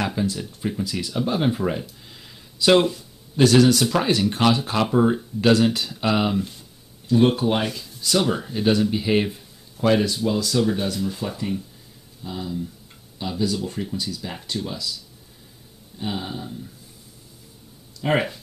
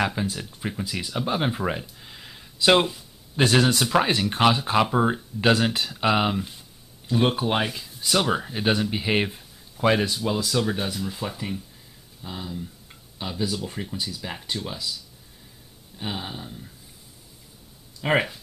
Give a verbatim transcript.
happens at frequencies above infrared. So this isn't surprising. Copper doesn't um, look like silver. It doesn't behave quite as well as silver does in reflecting um, uh, visible frequencies back to us. Um, all right.